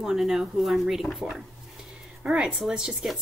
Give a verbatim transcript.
want to know who I'm reading for. All right, so let's just get